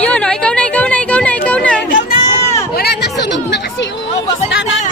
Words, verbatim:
Yun, oh, ikaw na, ikaw na, ikaw na, ikaw na. Wala na, sunog na kasi yung isda natin.